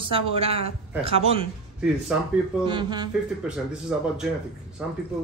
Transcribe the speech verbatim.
sabor a jabón. Sí, some people, mm-hmm. fifty percent, this is about genetic. Some people